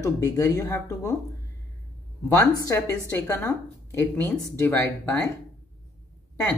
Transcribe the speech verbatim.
to bigger you have to go. One step is taken up. It means divide by ten.